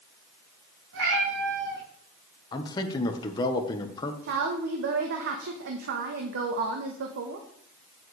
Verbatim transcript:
I'm thinking of developing a perm- Shall we bury the hatchet and try and go on as before?